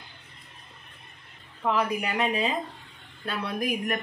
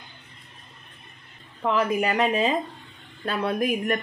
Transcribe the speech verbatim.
பாதி லெமனு நம்ம வந்து இதில்